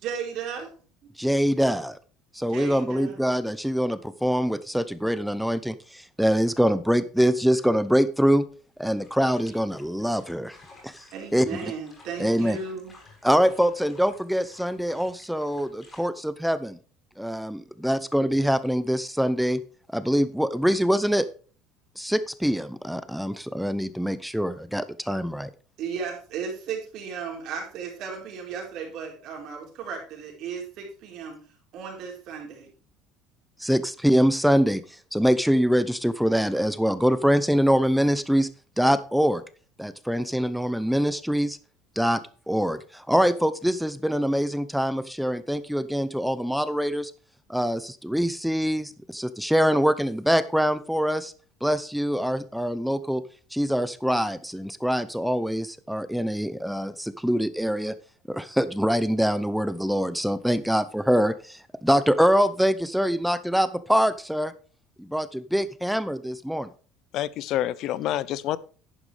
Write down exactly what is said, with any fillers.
Jada. Jada. So Jada. We're going to believe God that she's going to perform with such a great an anointing that it's going to break this, just going to break through, and the crowd is going to love her. Amen. Thank Amen. You. All right, folks, and don't forget Sunday also, the Courts of Heaven. Um, that's going to be happening this Sunday. I believe, what, Reese, wasn't it six p.m.? I, I'm sorry, I need to make sure I got the time right. Yes, it's six p.m. I said seven p.m. yesterday, but um, I was corrected. It is six p.m. on this Sunday. six p.m. Sunday. So make sure you register for that as well. Go to Francina Norman Ministries dot org. That's Francina Norman Ministries dot org. All right, folks, this has been an amazing time of sharing. Thank you again to all the moderators, uh, Sister Reese, Sister Sharon working in the background for us. Bless you, our, our local, she's our scribes, and scribes always are in a uh, secluded area writing down the word of the Lord. So thank God for her. Doctor Earl, thank you, sir. You knocked it out the park, sir. You brought your big hammer this morning. Thank you, sir. If you don't mind, just one